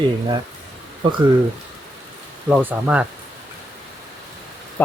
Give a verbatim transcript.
เองนะก็คือเราสามารถ